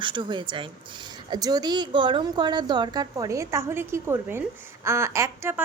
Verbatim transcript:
নষ্ট হয়ে যায়। যদি গরম করার দরকার পড়ে তাহলে কি করবেন, একটা